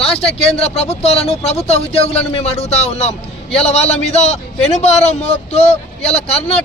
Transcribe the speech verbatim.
రాష్ట్ర కేంద్ర ప్రభుత్వాలను ప్రభుత్వ ఉద్యోగులను మేము అడుగుతా ఉన్నాం. ఇలా వాళ్ళ మీద పెనుభారం మోపుతూ ఇలా కర్ణాటక